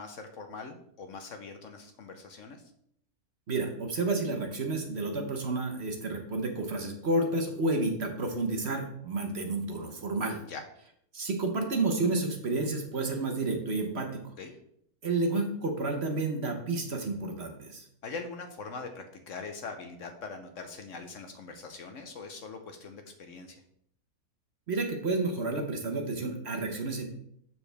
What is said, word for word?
ser formal o más abierto en esas conversaciones? Mira, observa si las reacciones de la otra persona este, responde con frases cortas o evita profundizar, mantén un tono formal. Ya, Si comparte emociones o experiencias, puede ser más directo y empático. ok. El lenguaje corporal también da pistas importantes. ¿Hay alguna forma de practicar esa habilidad para notar señales en las conversaciones o es solo cuestión de experiencia? Mira que puedes mejorarla prestando atención a reacciones